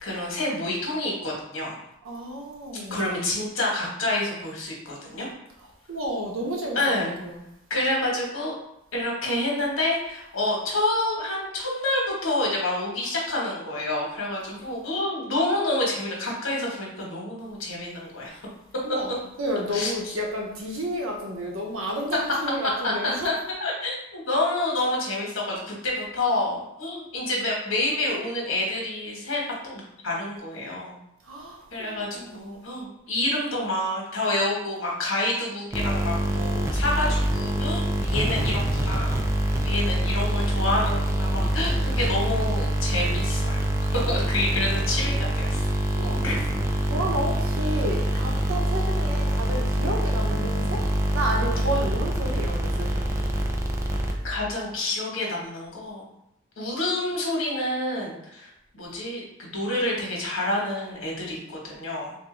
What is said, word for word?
그런 새 모이통이 있거든요. 아. 그러면 진짜 가까이서 볼 수 있거든요. 우와, 너무 재밌어요. 네. 그래가지고 이렇게 했는데 어, 첫, 한 첫날부터 이제 막 오기 시작하는 거예요. 그래가지고 어, 너무너무 재밌는, 가까이서 보니까 너무너무 재밌는 거예요. 우와, 응, 너무 약간 디즈니 같은데요. 너무 아름다운 디즈니 같은데요. 너무너무 재밌어가지고 그때부터 이제 매, 매일매일 오는 애들이 새가 또 다른 거예요. 그래가지고 어, 이름도 막 다 외우고 막 가이드북이랑 막 뭐 사가지고 어, 얘는 이렇구나, 얘는 이런 걸 좋아하는구나, 막 그게 너무 재밌어요. 그게 그래서 취미가 되었어요. 그럼 혹시 갔던 새 중에 다들 기억에 남는 새나 아니면 좋아하는 울음소리가 있어요? 가장 기억에 남는 거, 울음소리는 뭐지? 그 노래를 되게 잘하는 애들이 있거든요.